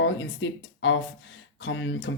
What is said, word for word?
instead of com